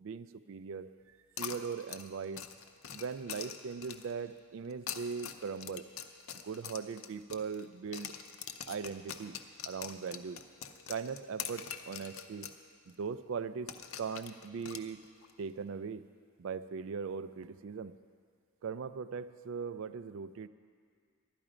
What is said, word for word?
being superior, feared or envied. When life changes that image, they crumble. Good hearted people build identity around values, kindness, effort, honesty. Those qualities can't be taken away by failure or criticism. Karma protects uh, what is rooted